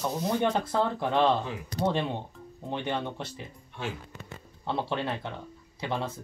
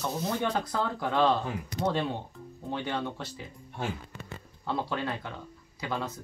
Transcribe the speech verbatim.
思い出はたくさんあるから、うん、もうでも思い出は残して、うん、あんま来れないから手放す